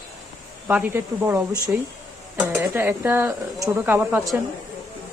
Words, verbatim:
বাটিটা একটু বড় অবশ্যই। এটা একটা ছোট কাভার পাচ্ছেন,